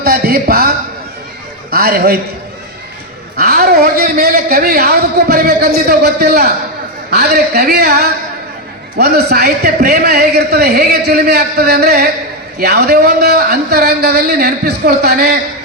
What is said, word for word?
ದೀಪ ಆರೆ ಹೋಯ್ತು. ಆರು ಹೋಗಿದ ಮೇಲೆ ಕವಿ ಯಾವುದಕ್ಕೂ ಬರಿಬೇಕಂದಿದ್ದೋ ಗೊತ್ತಿಲ್ಲ. ಆದರೆ ಕವಿಯ ಒಂದು ಸಾಹಿತ್ಯ ಪ್ರೇಮ ಹೇಗಿರ್ತದೆ, ಹೇಗೆ ಚಿಲುಮೆ ಆಗ್ತದೆ ಅಂದರೆ ಯಾವುದೇ ಒಂದು ಅಂತರಂಗದಲ್ಲಿ ನೆನಪಿಸ್ಕೊಳ್ತಾನೆ.